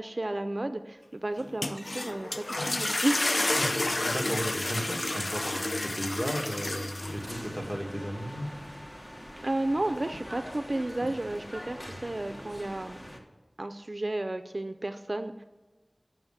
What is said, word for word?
à la mode, mais par exemple la peinture, euh, pas tout de suite. Là, quand on regarde les paysages, les trucs que tu as fait avec tes amis. Euh, non, en vrai, je suis pas trop paysage. euh, Je préfère, tu sais, euh, quand il y a un sujet euh, qui est une personne.